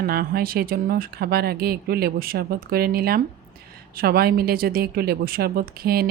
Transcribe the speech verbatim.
না হয় সেজন্য খাবার আগে একটু লেবুর শরবত করে নিলাম। সবাই মিলে যদি একটু লেবুর শরবত খেয়ে